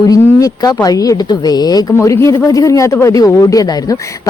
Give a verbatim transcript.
ഒരുങ്ങിക്ക പഴിയെടുത്ത് വേഗം ഒരുങ്ങിയത് പതി ഒരുങ്ങാത്ത പതി ഓടിയതായിരുന്നു.